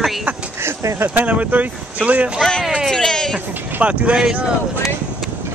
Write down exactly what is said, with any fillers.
Three. Thing number three. Talia? Plan for two days. About two days?